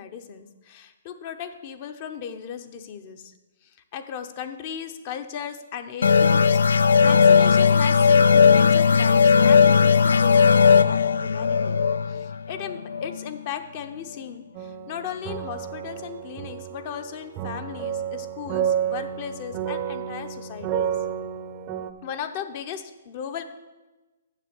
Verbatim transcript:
medicines to protect people from dangerous diseases. Across countries, cultures, and age groups, vaccination has saved millions of lives and reduced the overall burden on humanity. It imp- its impact can be seen not only in hospitals and clinics but also in families, schools, workplaces, and entire societies. One of the biggest global